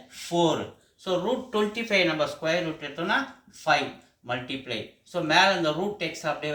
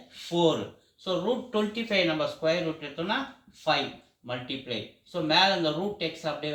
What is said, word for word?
Four. So root twenty five நம்ம square root எடுத்தோம்னா five multiply. So மேலே இந்த ரூட் எக்ஸ் அப்படியே